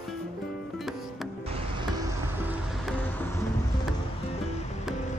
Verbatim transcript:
(no speech)